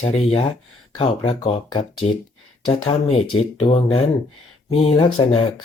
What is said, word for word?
จริยะเข้าประกอบกับจิตจะทำให้จิตดวงนั้นมีลักษณะ